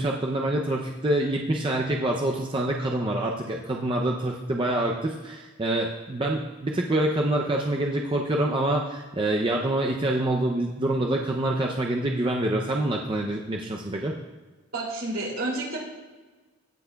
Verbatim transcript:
şartlarında bence trafikte yetmiş tane erkek varsa otuz tane de kadın var. Artık kadınlar da trafikte bayağı aktif. Yani ben bir tık böyle kadınlar karşıma gelince korkuyorum ama e, yardıma ihtiyacım olduğu bir durumda da kadınlar karşıma gelince güven veriyor. Sen bunun hakkında ne, ne düşünüyorsun peki? Bak şimdi öncelikle